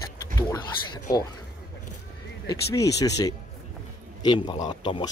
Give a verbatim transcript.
tuulilasille on. Eikö viisi yhdeksän Impala ole tommosia?